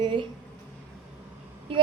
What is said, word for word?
ಈಗ